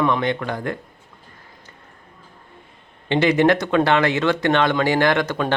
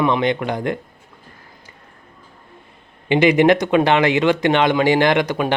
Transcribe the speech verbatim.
அமையக்கூடாது. இன்றைய தினத்துக்குண்டான இருபத்தி நாலு மணி நேரத்துக்குண்டான